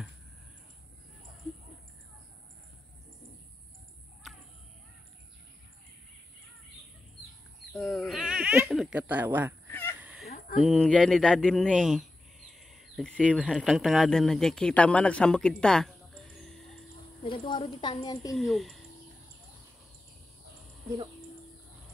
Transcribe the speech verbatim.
Nagkatawa. Hmm, yan ni dadim ni. Nagtangtangadan na dyan. Kita man, nagsambukid ta. Nagkatungaro di tani ang tinyog. Dino.